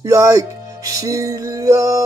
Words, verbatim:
like, share.